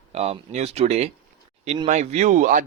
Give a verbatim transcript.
um, News Today. In my view, our